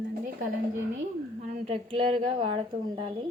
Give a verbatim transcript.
కలంజీని మనం రెగ్యులర్గా వాడుతూ ఉండాలి.